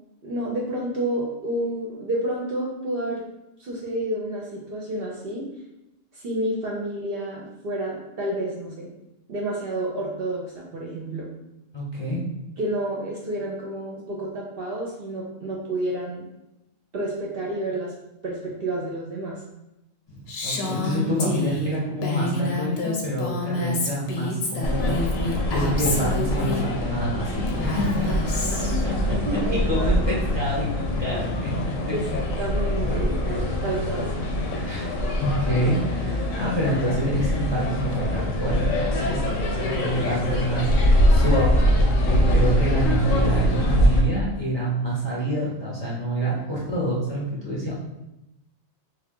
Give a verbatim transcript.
no, de pronto, u- de pronto pudo haber sucedido una situación así si mi familia fuera, tal vez, no sé, demasiado ortodoxa, por ejemplo, Ok. que no estuvieran como un poco tapados y no, no pudieran respetar y ver las perspectivas de los demás. Ok, entonces tu Sean familia sí D, era como más banging out católica, those pero bomb ass católica más beats that como leave me de pesar en Semana absolutely Santa, nada más. breathless. Y comen pescado y no carne. Exactamente, tal cual. Ok. Ah, pero entonces me disfrutaron no fue tan fuerte. Llegaste más suave. Creo que la mentalidad de mi familia era más abierta, o sea, no era ortodoxa lo que tú decías.